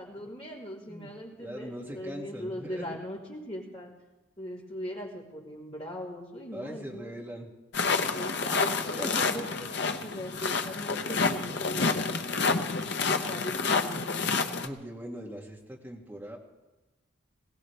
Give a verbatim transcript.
están durmiendo, si me hago Claro, entender. no se Los, ni cansan. los de la noche, si están, pues estuviera, se ponen bravos, uy, no, Ay, se eso revelan. se despiertan, eso sí es cierto, se despiertan muy tempranito y aparecen. Oye, bueno, de la sexta temporada,